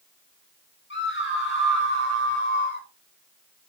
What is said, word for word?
(no speech)